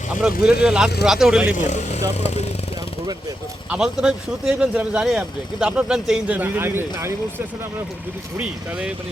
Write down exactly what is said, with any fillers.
আমরা ঘুরে রাতে হোটেল নিব। আমাদের তো ভাই শুরুতেই প্ল্যান ছিল, আমি জানি আপনি, কিন্তু আপনার প্ল্যান চেঞ্জ হয়। আমি বলছি আসলে আমরা যদি ঘুরি তাহলে